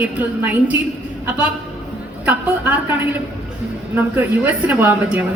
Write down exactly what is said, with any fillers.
April nineteen. അപ്പം cup ആർക്കാണെങ്കിലും നമുക്ക് U എസിന് പോകാൻ പറ്റിയാണ്.